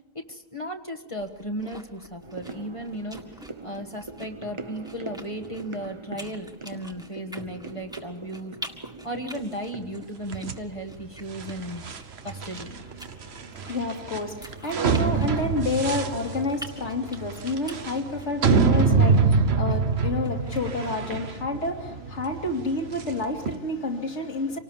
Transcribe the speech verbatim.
It's not just uh, criminals who suffer. Even you know, uh, suspect or people awaiting the trial can face the neglect, abuse, or even die due to the mental health issues in custody. Yeah, of course. And you know, and then there are organized crime figures. Even high-profile criminals like, uh, you know, like Choto Rajan had uh, had to deal with a life-threatening condition inside.